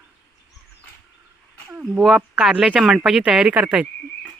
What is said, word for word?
बुवा कारल्याच्या मंडपाची तयारी करतायत.